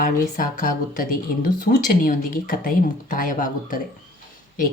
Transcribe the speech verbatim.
ಬಾಳ್ವೆ ಸಾಕಾಗುತ್ತದೆ ಎಂದು ಸೂಚನೆಯೊಂದಿಗೆ ಕಥೆ ಮುಕ್ತಾಯವಾಗುತ್ತದೆ.